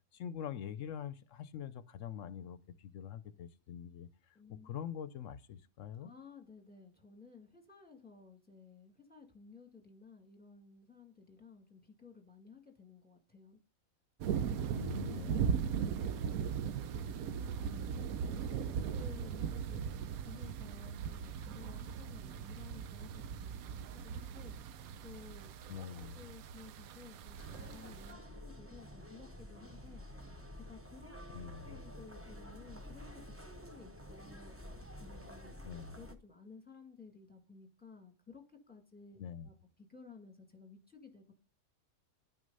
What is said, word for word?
친구랑 얘기를 하시 하시면서 가장 많이 그렇게 비교를 하게 되시든지 뭐 음. 그런 거 좀 알 수 있을까요? 아 네네. 저는 회사에서 이제 회사의 동료들이나 이런 사람들이랑 좀 비교를 많이 하게 되는 것 같아요. 그 보면서 좀 자기가 하는 일하는 모습도 보기도 하고 또 네. 친구들 중에서도 좀 잘 나가는 친구들은 좀 부럽기도 한데 제가 그런 친구들보다는 그래도 그 친분이 있고 그리고 그래도 좀 아는 사람들이다 보니까 그렇게까지 네. 뭔가 막 비교를 하면서 제가 위축이 되거나